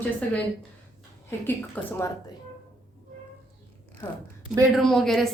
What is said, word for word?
सगळे हे किक कसं मारतंय. हां बेडरूम वगैरे